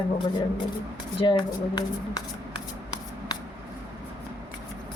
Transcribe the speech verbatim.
जय हो बजरंग बली, जय हो बजरंग बली।